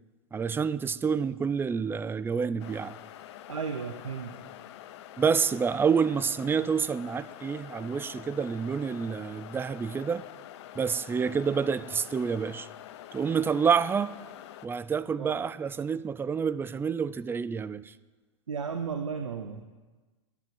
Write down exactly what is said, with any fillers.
علشان تستوي من كل الجوانب يعني. أيوه فهمت. بس بقى أول ما الصينية توصل معاك إيه على الوش كده للون ال- الذهبي كده، بس هي كده بدأت تستوي يا باشا. تقوم مطلعها وهتاكل بقى أحلى صينية مكرونة بالبشاميل وتدعيلي يا باشا. يا عم الله ينور.